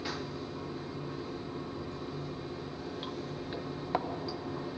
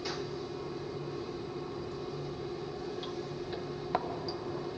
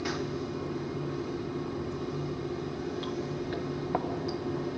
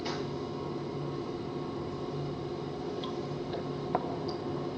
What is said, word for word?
(no speech)